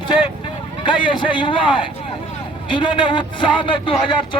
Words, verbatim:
कई ऐसे युवा हैं जिन्होंने उत्साह में दो हजार